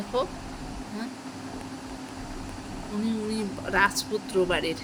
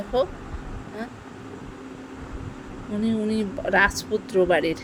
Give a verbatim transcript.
দেখো উনি উনি রাজপুত্র বাড়ির।